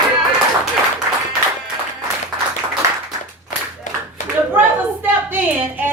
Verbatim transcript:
The brother stepped in and